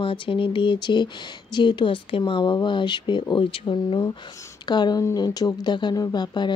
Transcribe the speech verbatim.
মাছ এনে দিয়েছে, যেহেতু আজকে মা বাবা আসবে ওই জন্য, কারণ চোখ দেখানোর ব্যাপার